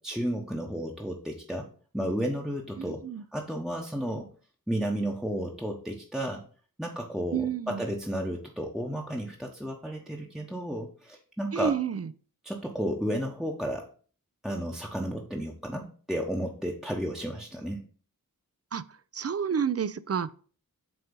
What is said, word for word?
中国の方を通ってきた、まあ、上のルートと、うんうん。あとはその南の方を通ってきた、なんかうこう、またん。別なルートと大まかにふたつ分かれてるけど、なんええかええ。ちょっとこう上の方から、あの、遡ってみようかなって思って旅をしましたね。あ、そうなんですか。